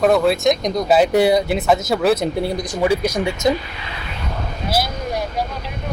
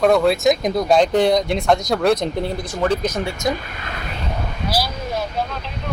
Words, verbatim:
করা হয়েছে, কিন্তু গাড়িতে যিনি সাজেশন রয়েছেন তিনি কিন্তু কিছু মডিফিকেশন দেখছেন।